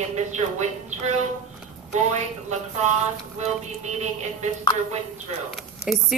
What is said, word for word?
in Mister Witten's room. Boys lacrosse will be meeting in Mister Witten's room.